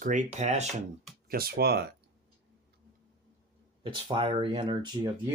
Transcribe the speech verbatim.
great passion. Guess what? It's fiery energy of you.